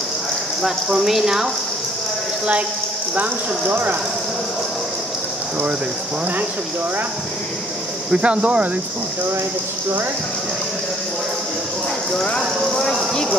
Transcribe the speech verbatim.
But for me now, it's like Banks of Dora. Dora the Explorer? Banks of Dora. We found Dora the Explorer. Dora the Explorer? Hi, Dora. Where's Jigo?